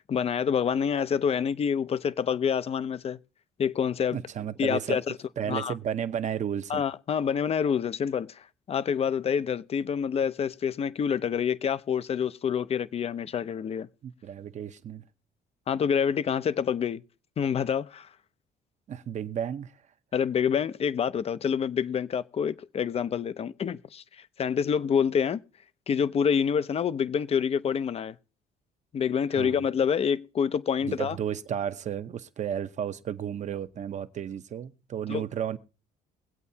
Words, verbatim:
बनाया तो भगवान नहीं है, ऐसे तो है नहीं कि ऊपर से टपक गया आसमान में से एक कॉन्सेप्ट अच्छा, कि मतलब ये आप सब ऐसा सो- पहले से हाँ। बने बनाए रूल्स हैं। हाँ हाँ, बने बनाए रूल्स है, सिंपल। आप एक बात बताइए, धरती पे मतलब ऐसा स्पेस में क्यों लटक रही है? क्या फोर्स है जो उसको रोके रखी है हमेशा के लिए? ग्रेविटेशनल। हाँ, तो ग्रेविटी कहाँ से टपक गई? हम्म, बताओ। Big bang. अरे बिग बैंग, एक बात बताओ, चलो मैं बिग बैंग का आपको एक एग्जांपल देता हूँ। साइंटिस्ट लोग बोलते हैं कि जो पूरा यूनिवर्स है ना, वो बिग बैंग थ्योरी के अकॉर्डिंग बना है। बिग बैंग थ्योरी का हाँ, मतलब है, एक कोई तो पॉइंट था। जब दो स्टार्स उस पे अल्फा उस पे घूम रहे होते हैं बहुत तेजी से, तो तो न्यूट्रॉन